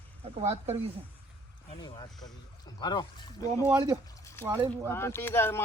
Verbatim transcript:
એક વાત કરવી છે. આની વાત કરવી. ભરો ડોમો વાળી દો. વાળી